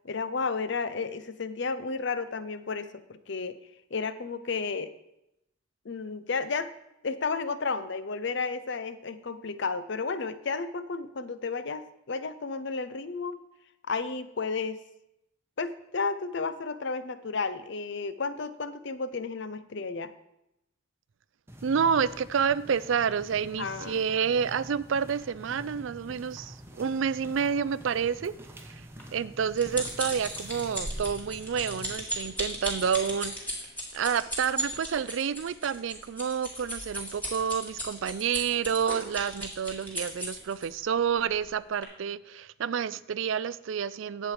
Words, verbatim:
Era guau, era, eh, se sentía muy raro también por eso, porque era como que mm, ya, ya estabas en otra onda y volver a esa es, es complicado. Pero bueno, ya después cuan- cuando, te vayas, vayas tomándole el ritmo, ahí puedes, pues ya tú te va a hacer otra vez natural. Eh, ¿cuánto, cuánto tiempo tienes en la maestría ya? No, es que acabo de empezar, o sea, Ah, inicié hace un par de semanas, más o menos un mes y medio me parece. Entonces es todavía como todo muy nuevo, ¿no? Estoy intentando aún adaptarme pues al ritmo y también como conocer un poco mis compañeros, las metodologías de los profesores. Aparte, la maestría la estoy haciendo